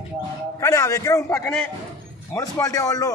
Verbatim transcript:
కానీ ఆ విగ్రహం పక్కనే మున్సిపాలిటీ వాళ్ళు